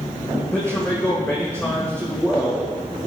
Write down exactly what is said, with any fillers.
The pitcher may go many times to the well,